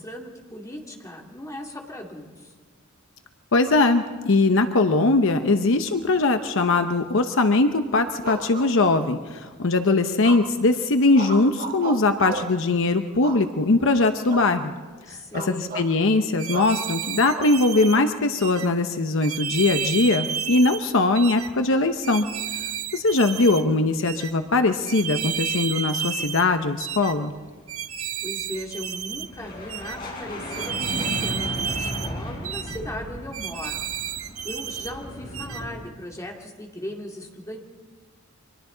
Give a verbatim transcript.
mostrando que política não é só para adultos. Pois é, e na Colômbia existe um projeto chamado Orçamento Participativo Jovem, onde adolescentes decidem juntos como usar parte do dinheiro público em projetos do bairro. Essas experiências mostram que dá para envolver mais pessoas nas decisões do dia a dia e não só em época de eleição. Você já viu alguma iniciativa parecida acontecendo na sua cidade ou escola? Pois veja, eu nunca vi nada parecido acontecendo na minha escola ou na cidade onde eu moro. Eu já ouvi falar de projetos de grêmios estudantis